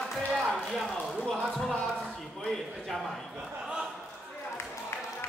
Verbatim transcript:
这样一样哦，如果他抽到他自己，我也再加买一个。